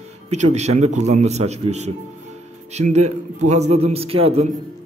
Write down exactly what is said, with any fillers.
Birçok işlemde kullanılır saç büyüsü. Şimdi bu hazırladığımız kağıdın